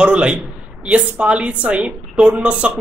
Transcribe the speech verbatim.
हरूलाई यसपालि चाहिँ तोड्न सक्नु